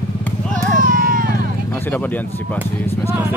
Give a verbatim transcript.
masih dapat diantisipasi smash cross